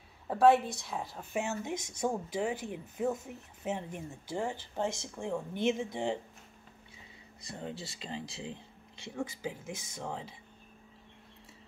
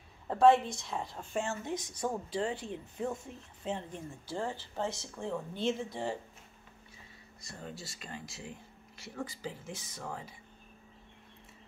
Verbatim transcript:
a baby's hat. I found this. It's all dirty and filthy. I found it in the dirt, basically, or near the dirt. So we're just going to... It looks better this side.